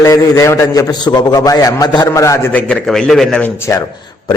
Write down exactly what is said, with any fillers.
లేదు ఇదేమిటని చెప్పి గబగబా యమధర్మరాజు దగ్గరికి వెళ్లి విన్నవించారు.